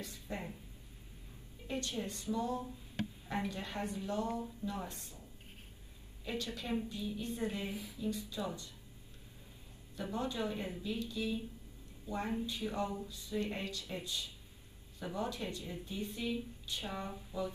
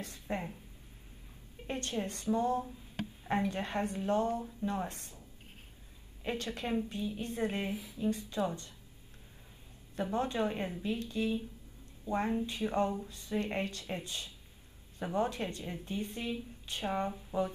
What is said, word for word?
This thing. It is small and has low noise. It can be easily installed. The model is V D one two zero three H H. The voltage is D C twelve volts.